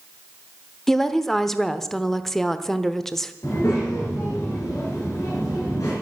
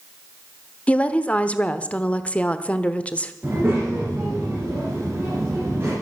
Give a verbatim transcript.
He let his eyes rest on Alexei Alexandrovich's